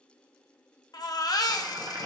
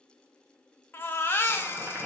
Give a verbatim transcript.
(no speech)